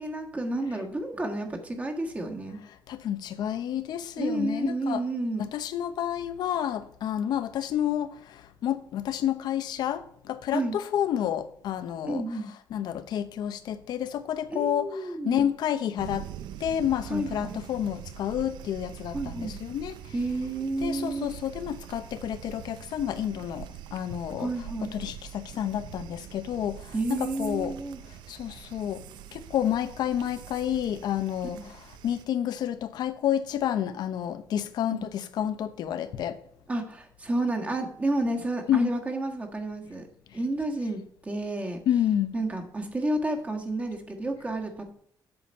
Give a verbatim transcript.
なく、なんだろう、文化のやっぱ違いですよね。多分違いですよね。なんか私の場合はあの、まあ、私のも私の会社がプラットフォームを、うん、あの、うん、なんだろう提供してて、でそこでこう、うん、年会費払って、まあ、そのプラットフォームを使うっていうやつだったんですよね。うん、でそうそうそうで、まあ、使ってくれてるお客さんがインドの、あの、うん、お取引先さんだったんですけど、うん、なんかこうそうそう結構毎回毎回あの、うん、ミーティングすると開口一番あのディスカウントディスカウントって言われて。あ、そうなんだ。あ、でもね、そう、あれ分かります分かります。インド人って、うん、なんかステレオタイプかもしれないですけど、よくあるパ